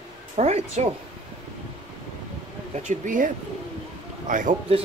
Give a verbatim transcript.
Alright, so that should be it. I hope this